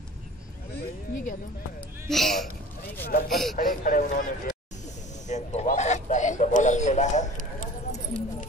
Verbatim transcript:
ये क्या था? लगभग खड़े खड़े उन्होंने गेम को वापस बॉलर खेला है।